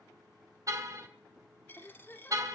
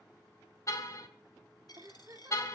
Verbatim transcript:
(no speech)